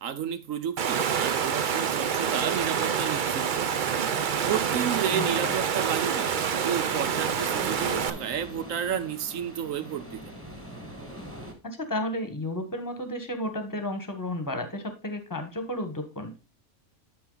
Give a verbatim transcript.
আধুনিক প্রযুক্তি স্বচ্ছতা নিরাপত্তা নিশ্চিত ভোট কেন্দ্রে নিরাপত্তা বাহিনী ও পর্যাপ্ত থাকায় ভোটাররা নিশ্চিন্ত হয়ে ভোট দিতেন। আচ্ছা, তাহলে ইউরোপের মতো দেশে ভোটারদের অংশগ্রহণ বাড়াতে সবথেকে কার্যকর উদ্যোগ কোনটি?